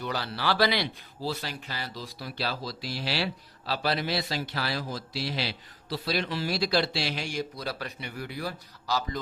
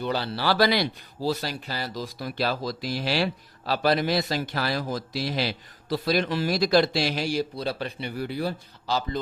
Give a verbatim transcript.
जोड़ा ना बने वो संख्याएं दोस्तों क्या होती हैं, अपरिमेय संख्याएं होती हैं। तो फ्रेंड उम्मीद करते हैं ये पूरा प्रश्न वीडियो आप लोग